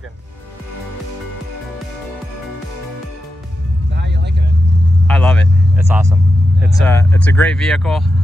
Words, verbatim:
So how you liking it? I love it. It's awesome. Yeah. It's a, it's a great vehicle.